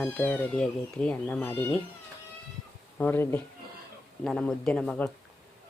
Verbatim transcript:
ಅಂತ ರೆಡಿ ಆಗೈತ್ರಿ. ಅನ್ನ ಮಾಡೀನಿ ನೋಡ್ರಿ. ಇಲ್ಲಿ ನನ್ನ ಮುದ್ದಿನ ಮಗಳು